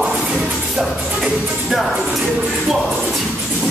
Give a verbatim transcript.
eight, seven, eight, nine, ten, one, two.